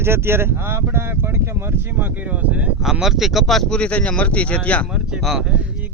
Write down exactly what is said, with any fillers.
છે અત્યારે હા આપણે પડકે મરચી માં કર્યો છે આ મરચી કપાસ પૂરી થઈને મરચી છે ત્યાં હા